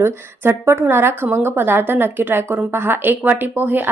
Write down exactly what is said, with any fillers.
झटपट होणारा खमंग पदार्थ नक्की ट्राय करून पहा। एक वाटी पोहे